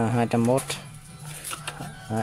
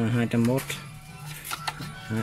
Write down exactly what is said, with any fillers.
hai trăm mốt.